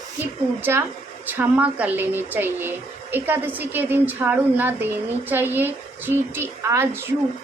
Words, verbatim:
की पूजा क्षमा कर लेनी चाहिए। एकादशी के दिन झाड़ू न देनी चाहिए। चींटी आज यू